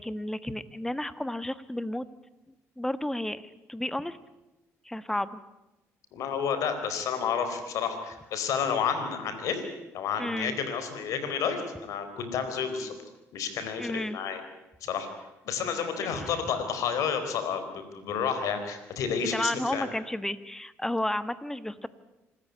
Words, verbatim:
لكن لكن ان انا احكم على شخص بالموت برضو هي to be honest هي صعبة. ما هو ده بس انا ما اعرفش بصراحه. بس انا لو عن عن ال لو عن امم ياجامي اصلا ياجامي لايت انا كنت عامل زيه بالظبط، مش كان هيفرق امم معايا بصراحه. بس انا زي ما قلت لك هختار ض- ضحاياي بصراحه ب- ب- بالراحه يعني، ما تقلقيش طبعا اسمك هو ما يعني. كانش بي هو عامة مش بيختار